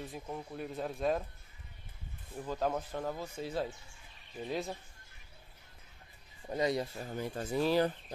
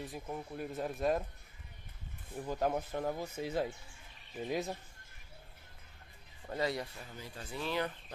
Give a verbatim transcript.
Com o coleiro zero zero, eu vou estar tá mostrando a vocês aí, beleza? Olha aí a ferramentazinha.